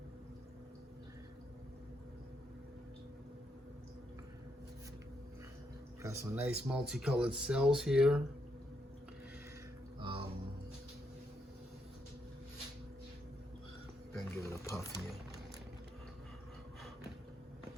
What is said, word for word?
Got some nice multicolored cells here. Um, Then give it a puff here.